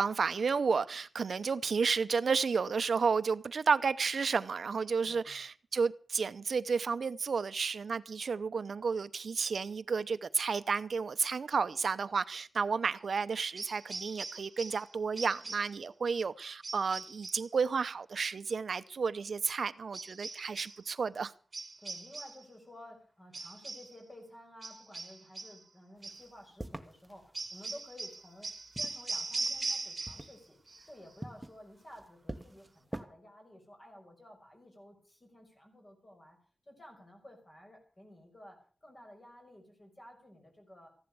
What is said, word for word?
方法，因为我可能就平时真的是有的时候就不知道该吃什么，然后就是就捡最最方便做的吃。那的确如果能够有提前一个这个菜单给我参考一下的话，那我买回来的食材肯定也可以更加多样，那也会有呃已经规划好的时间来做这些菜，那我觉得还是不错的。对，另外就是说，呃，尝试这些备餐啊，不管是还是呃那个计划食谱的时候，我们都可以从先从两三天开始尝试起，就也不要说一下子给自己很大的压力，说哎呀我就要把一周七天全部都做完，就这样可能会反而给你一个更大的压力，就是加剧你的这个